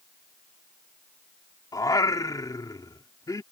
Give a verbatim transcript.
Arr!